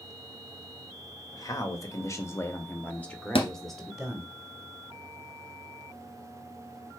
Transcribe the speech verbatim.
How, with the conditions laid on him by Mister Gray, was this to be done?